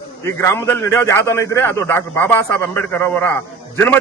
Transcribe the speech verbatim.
ಈ ಗ್ರಾಮದಲ್ಲಿ ನಡೆಯೋದು ಯಾವ್ದನ್ನ ಇದ್ರೆ ಅದು ಡಾಕ್ಟರ್ ಬಾಬಾ ಸಾಹೇಬ್ ಅಂಬೇಡ್ಕರ್ ಅವರ ಜನ್ಮ